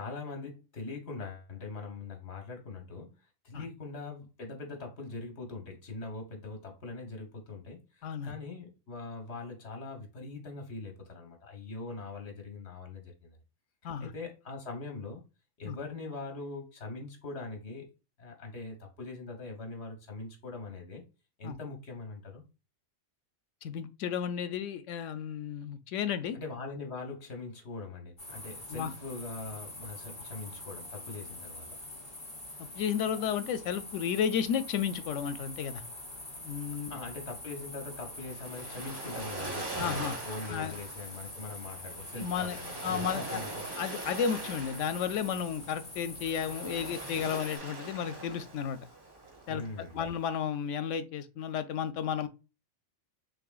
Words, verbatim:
చాలామంది తెలియకుండా అంటే మనం ఇందాక మాట్లాడుకున్నట్టు ఆ! తెలియకుండా పెద్ద పెద్ద తప్పులు జరిగిపోతూ ఉంటాయి. చిన్నవో, పెద్దవో తప్పులనేవి జరిగిపోతూ ఉంటాయి. అవునండి. కానీ వా వాళ్ళు చాలా విపరీతంగా ఫీల్ అయిపోతారనమాట. అయ్యో! నా వల్లే జరిగింది, నా వల్లే జరిగిందని. ఆ! అయితే ఆ సమయంలో ఆ! ఎవరిని వారు క్షమించుకోవడానికి ఆహ్, అంటే తప్పు చేసిన తర్వాత ఎవరిని వారు క్షమించుకోవడం అనేది ఆ! ఎంత ముఖ్యమని అంటారు? క్షమించడం అనేది ఆహ్, హ్మ్, ముఖ్యమేనండి. అంటే వాళ్ళని వాళ్ళు క్షమించుకోవడం అండి. అంటే వా సెల్ఫ్‌గా మన సె క్షమించుకోవడం తప్పు చేసిన తర్వాత. తప్పు చేసిన తర్వాత అంటే సెల్ఫ్ రియలైజేషనే క్షమించుకోవడం అంటారు అంతే గదా! హ్మ్. ఆ! అంటే తప్పు చేసిన తర్వాత తప్పు చేశామని క్షమించుకుంటాం గదండీ. అంటే ఆహా! పోనీలే ఆహ్, వదిలేసేయి అని మనకి మనం మాట్లాడుకోవచ్చు. సెల్ఫ్ మన టాక్ ఆ! మన ఆహ్, మనకు అది అదే ముఖ్యమండి. దానివల్లే మనం కరెక్ట్ ఏం చేయాము, ఏది చేయగలం అనేటువంటిది మనకు తెలుస్తుందనమాట. సెల్ఫ్ హ్మ్. మనల్ని మనం అనలైజ్ చేసుకున్నాం, లేకపోతే మనతో మనం